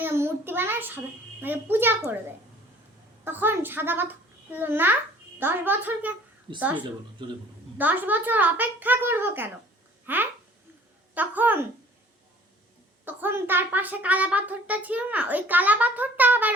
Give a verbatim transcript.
মূর্তি বানায় সবাই মানে পূজা করবে। তখন সাদা পাথর বলল না, দশ বছর দশ বছর অপেক্ষা করব কেন? হ্যাঁ, তখন তখন তার পাশে কালা পাথরটা ছিল না, ওই কালা পাথরটা আবার